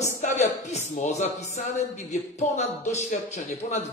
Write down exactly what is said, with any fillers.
stawia Pismo zapisane w Biblii ponad doświadczenie, ponad